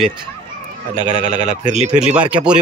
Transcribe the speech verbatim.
अलग अलग अलग अलग फिरली फिरली बारक्या पोरी